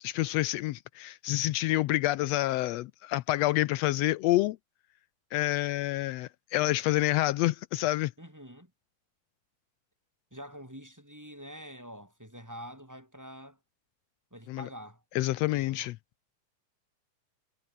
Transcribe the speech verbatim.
as pessoas se, se sentirem obrigadas a, a pagar alguém pra fazer, ou é, elas fazerem errado, sabe? Uhum. Já com vista de, né, ó, fez errado, vai pra... vai ter que pagar. Exatamente.